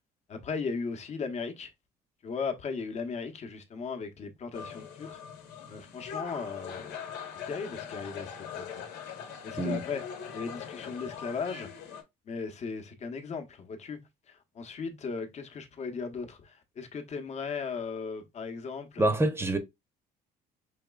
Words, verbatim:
Après, il y a eu aussi l'Amérique. Tu vois, après, il y a eu l'Amérique, justement, avec les plantations de sucre. Euh, franchement, euh, c'est terrible ce qui est arrivé à cette époque-là. L'escla- Mm. Après, il y a les discussions de l'esclavage, mais c'est c'est qu'un exemple, vois-tu. Ensuite, euh, qu'est-ce que je pourrais dire d'autre? Est-ce que tu aimerais, par exemple, Bah, en fait, je vais